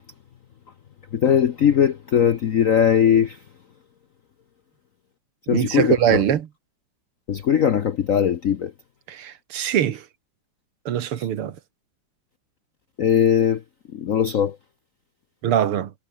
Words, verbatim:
Capitale del Tibet, ti direi... Siamo Inizia sicuri con la che... L? Siamo sicuri che è una capitale il Tibet? Sì, è la sua capitale. E... Non lo so. Lhasa.